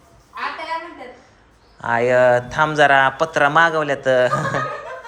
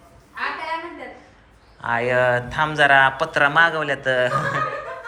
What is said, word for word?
I थांब जरा पत्रा मागवल्या तर